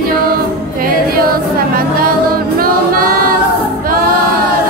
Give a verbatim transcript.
Que Dios ha mandado no más para